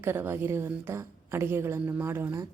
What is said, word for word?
ಕರವಾಗಿರುವಂಥ ಅಡುಗೆಗಳನ್ನು ಮಾಡೋಣ.